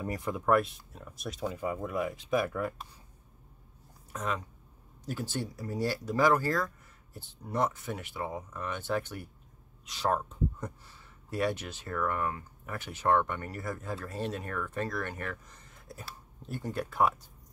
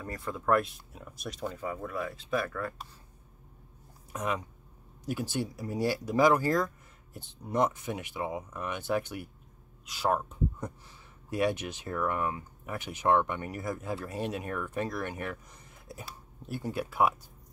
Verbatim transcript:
I mean, for the price, you know, six twenty-five, what did I expect, right? Um, you can see, I mean, the, the metal here, it's not finished at all. Uh, it's actually sharp. The edges here, um, actually sharp. I mean, you have have your hand in here, or finger in here, you can get cut